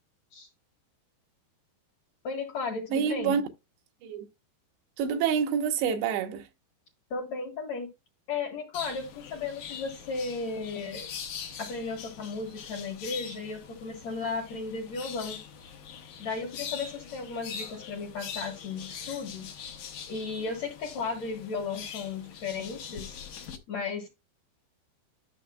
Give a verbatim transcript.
Oi, Nicole, tudo Oi, bem? boa... no- tudo bem com você, Bárbara? Tô bem também. É, Nicole, eu fiquei sabendo que você aprendeu a tocar música na igreja e eu tô começando a aprender violão. Daí eu queria saber se você tem algumas dicas para me passar, assim, de estudo. E eu sei que teclado e violão são diferentes, mas